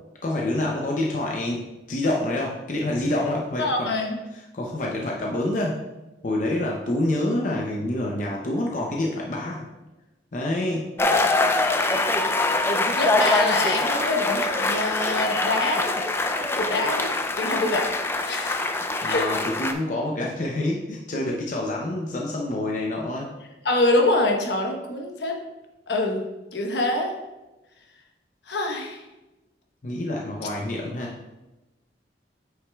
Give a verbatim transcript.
có phải đứa nào cũng có điện thoại di động đấy không? Cái điện thoại di động á, vậy còn Rồi. còn không phải điện thoại cặp ứng cơ. Hồi đấy là Tú nhớ là hình như ở nhà Tú vẫn còn cái điện thoại bàn. Đấy. Ờ, Tú cũng có một cái đấy, chơi được cái trò rắn rắn săn mồi này nọ á. Ừ, đúng rồi, trời ơi, cuốn phết. Ừ, kiểu thế. Nghĩ lại mà hoài niệm ha.